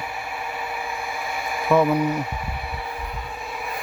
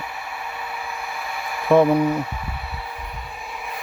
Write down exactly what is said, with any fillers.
พอมัน